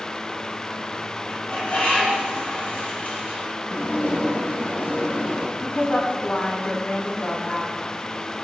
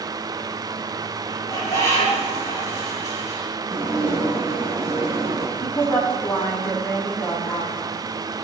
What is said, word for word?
Because of why the venue are back.